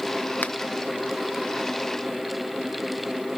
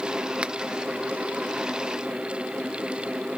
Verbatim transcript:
(no speech)